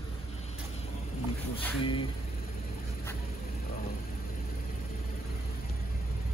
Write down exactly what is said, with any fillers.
You can see